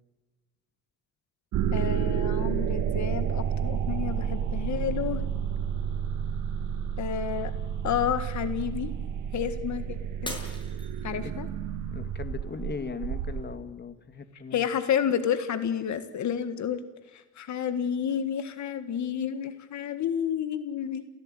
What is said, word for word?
آه عمرو دياب اكتر اغنية بحبها له. اه, آه حبيبي، هي اسمها كده، عارفها. كانت بتقول ايه يعني؟ ممكن لو لو في حتة هي منها. حرفيا بتقول حبيبي، بس اللي هي بتقول حبيبي حبيبي حبيبي.